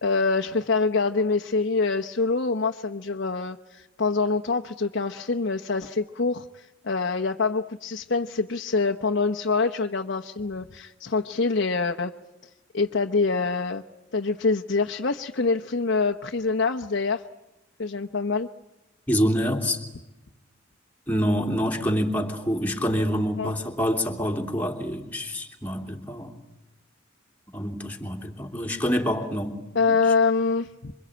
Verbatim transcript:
Euh, je préfère regarder mes séries euh, solo, au moins ça me dure euh, pendant longtemps plutôt qu'un film, c'est assez court. Il n'y a pas beaucoup de suspense, c'est plus euh, pendant une soirée, tu regardes un film euh, tranquille et euh, et t'as des euh, t'as du plaisir. Je sais pas si tu connais le film euh, Prisoners d'ailleurs, que j'aime pas mal. Isoners? Non, non, je connais pas trop. Je connais vraiment pas. Ça parle, ça parle de quoi? Et Je, je me rappelle pas. En même temps, je me rappelle pas. Euh, Je connais pas, non. Euh,